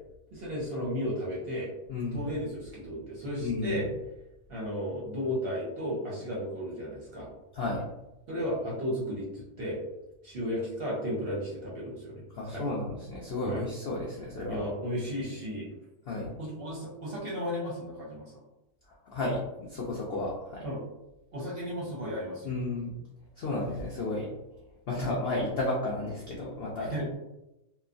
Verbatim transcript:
でそれでその実を食べて、うん。飛んでるんですよ、透き通って。そして、うん。あの、胴体と足が残るじゃないですか。はい。それは後作りって言って、塩焼きか天ぷらにして食べるんですよね、あ、そう最後。なんですね。すごい美はい。味しそうですね、それいや、は。美味しいし、はい。お、おさ、お酒飲まれます中島さん？はい。そこそこは。はい。うん。お酒にもすごい合いますよ。うん。そうなんですね。すごい。また前行ったばっかなんですけど、また